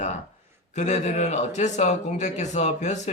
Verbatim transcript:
그대들은 어째서 공자께서 벼슬